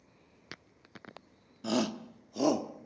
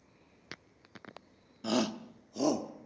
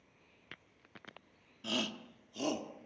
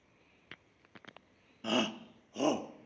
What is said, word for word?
(no speech)